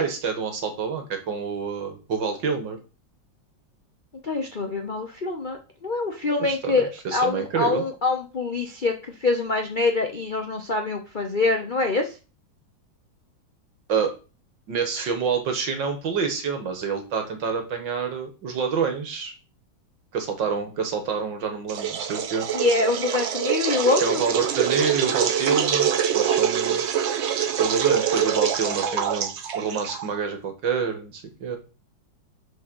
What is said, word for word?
Isso é de um assalto ao banco, é com o, o Val Kilmer. Então eu estou a ver mal o filme. Não é um filme em que há um, há, um, há um polícia que fez uma asneira e eles não sabem o que fazer. Não é esse? Uh, nesse filme o Al Pacino é um polícia, mas ele está a tentar apanhar os ladrões que assaltaram, que assaltaram já não me lembro, não sei o quê. E é o Robert De Niro e o outro? Que é o Robert De Niro e o Val Kilmer. Estás a ver? Depois o Val Kilmer tem um, um romance com uma gaja qualquer, não sei o quê.